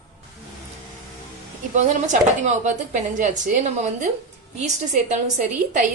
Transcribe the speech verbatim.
இப்போ வந்து நம்ம சப்பாத்தி மாவு பார்த்து பிணைஞ்சாச்சு. நம்ம வந்து ஈஸ்ட் சேர்த்தாலும் சரி, தயிர்